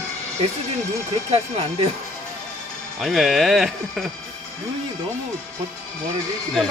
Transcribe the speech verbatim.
에스디는 눈 그렇게 하시면 안 돼요. 아니 왜? 눈이 너무 뭐라지? 네.